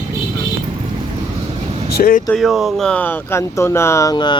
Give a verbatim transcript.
So ito yung uh, kanto ng uh,